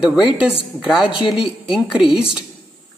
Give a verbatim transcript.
the weight is gradually increased